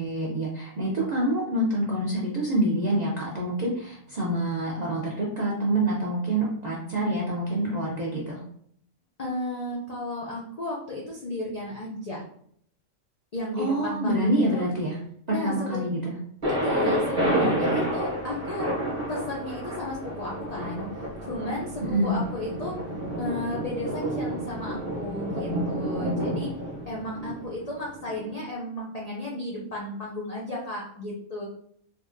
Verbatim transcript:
iya. Nah itu kamu nonton konser itu sendirian ya, Kak? Atau mungkin sama orang terdekat, temen, atau mungkin pacar ya, atau mungkin keluarga gitu? Eee, kalau aku waktu itu sendirian aja. Yang di depan Oh, panggung berani ya itu berarti ya? nah Pertama sebet kali gitu? betul, sebenarnya itu aku pesennya itu sama sepupu aku kan, cuman sepupu aku Mhm. itu, eee, beda section sama aku gitu. Jadi emang aku itu maksainnya emang pengennya di depan panggung aja Kak, gitu.